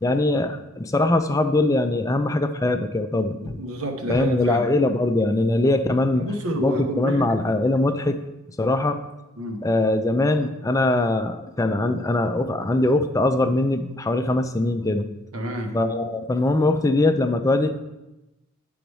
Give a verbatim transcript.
يعني بصراحة الصحاب دول يعني أهم حاجة في حياتك يعتبر. بالظبط، ده حقيقة فاهم، فعلا. والعائلة برضه يعني أنا ليا كمان بص هو موقف كمان مع العائلة مضحك بصراحة. مم. آه زمان أنا كان عن أنا أخ- عندي أخت أصغر مني بحوالي خمس سنين كده. ف- تمام. فالمهم أختي ديت لما اتولدت